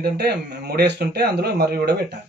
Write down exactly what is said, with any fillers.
ఏంటంటే ముడేస్తుంటే అందులో మర్రి కూడా పెట్టాలి.